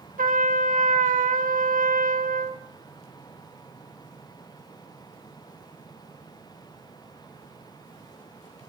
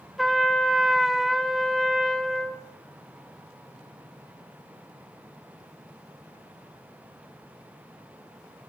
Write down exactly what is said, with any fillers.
(no speech)